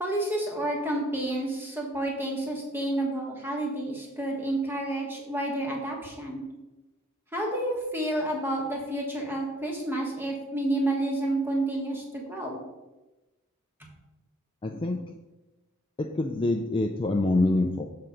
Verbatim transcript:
Policies or campaigns supporting sustainable holidays could encourage wider adoption. How do you feel about the future of Christmas if minimalism continues to grow? I think it could lead it to a more meaningful